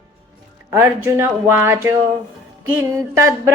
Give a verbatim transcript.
अर्जुन उवाच किं तद्ब्रह्म